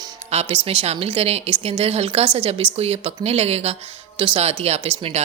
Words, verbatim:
आप इसमें शामिल करें। इसके अंदर हल्का सा जब इसको ये पकने लगेगा तो साथ ही आप इसमें डाल